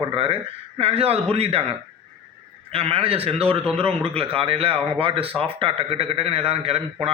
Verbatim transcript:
பண்ணுறாரு. மேனேஜர் அது புரிஞ்சுக்கிட்டாங்க. மேனேஜர்ஸ் எந்த ஒரு தொந்தரவும் கொடுக்கல. காலையில் அவங்க பாட்டு சாஃப்டாக டக்கு டக்கு டக்குன்னு எல்லாரும் கிளம்பி போனாங்க.